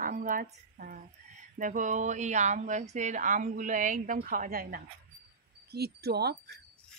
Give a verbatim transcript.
আম গাছ। হ্যাঁ দেখো এই আম গাছের আমগুলো একদম খাওয়া যায় না, কি টক।